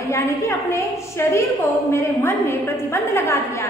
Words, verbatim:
यानी कि अपने शरीर को मेरे मन में प्रतिबंध लगा दिया